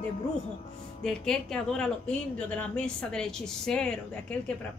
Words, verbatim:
de brujo, de aquel que adora a los indios, de la mesa del hechicero, de aquel que